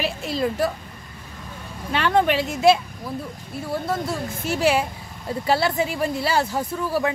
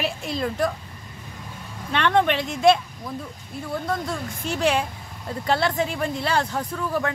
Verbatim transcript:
ಇಲ್ಲುಂಟು. ನಾನು ಬೆಳೆದಿದ್ದೆ ಒಂದು ಇದು ಒಂದೊಂದು ಸೀಬೆ ಅದು ಕಲರ್ ಸರಿ ಬಂದಿಲ್ಲ, ಅದು ಹಸಿರು ಬಣ್ಣ